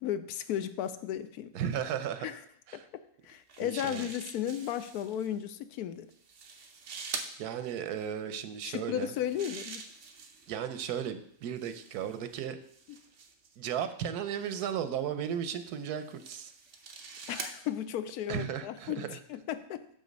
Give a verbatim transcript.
Böyle psikolojik baskı da yapayım. Ezel dizisinin başrol oyuncusu kimdir? Yani e, şimdi şöyle. Şıkları söyleyeyim mi? Yani şöyle bir dakika oradaki cevap Kenan Emirzanoğlu ama benim için Tuncel Kurtiz. Bu çok şey oldu ya.